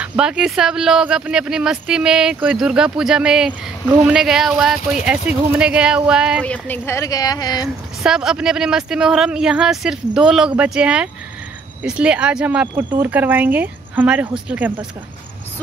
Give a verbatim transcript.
बाकी सब लोग अपनी अपनी मस्ती में, कोई दुर्गा पूजा में घूमने गया हुआ है, कोई ऐसे घूमने गया हुआ है, कोई अपने घर गया है, सब अपने अपनी मस्ती में। और हम यहाँ सिर्फ दो लोग बचे हैं, इसलिए आज हम आपको टूर करवाएंगे हमारे हॉस्टल कैंपस का।